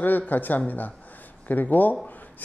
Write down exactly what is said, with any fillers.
같이 합니다. 그리고